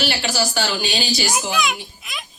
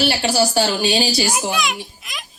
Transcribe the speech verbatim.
ఎక్కడ వస్తారు, నేనే చేసుకోవాలి.